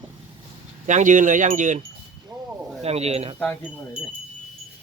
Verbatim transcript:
ย่างยืนเลยย่างยืนย่างยืนครับตั้งกินเลย